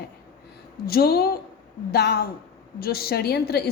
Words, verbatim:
जो दांव, जो षड्यंत्र